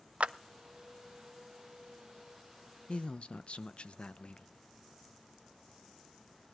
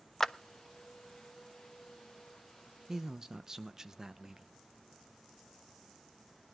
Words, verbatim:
He knows not so much as that, lady.